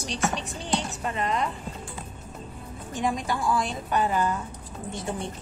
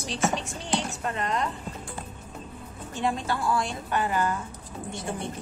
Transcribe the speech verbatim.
Mix, mix, mix para ginamit ang oil para hindi tumigil.